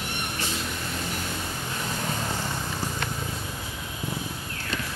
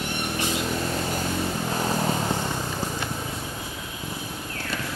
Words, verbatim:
(no speech)